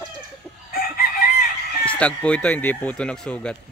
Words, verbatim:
Stag po ito, hindi po ito nagsugat.